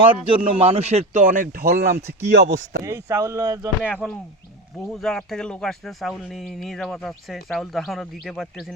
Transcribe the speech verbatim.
আমার জন্য মানুষের তো অনেক ঢল নামছে, কি অবস্থা? এই চাউলের জন্য এখন বহু জায়গা থেকে লোক আসছে, চাউল নিয়ে যাওয়া যাচ্ছে, চাউল তো আমরা দিতে পারতেছি।